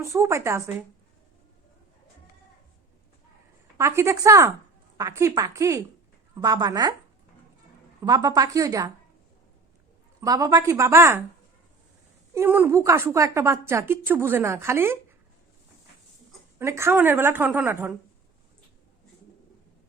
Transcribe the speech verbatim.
শু পাইতে আছে পাখি দেখছ পাখি পাখি বাবা না বাবা পাখি ওইটা বাবা পাখি বাবা এমন বুকা শুকা একটা বাচ্চা কিচ্ছু বুঝে না খালি মানে খাওয়ানোর বেলা ঠন ঠন ঠন